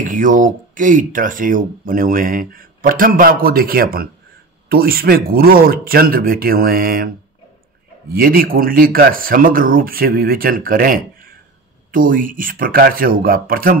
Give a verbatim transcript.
योग कई तरह से योग बने हुए हैं। प्रथम भाव को देखें अपन तो इसमें गुरु और चंद्र बैठे हुए हैं। यदि कुंडली का समग्र रूप से विवेचन करें तो इस प्रकार से होगा। प्रथम